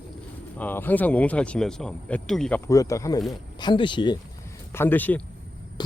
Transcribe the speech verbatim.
어, 항상 농사를 지면서 메뚜기가 보였다고 하면요 반드시 반드시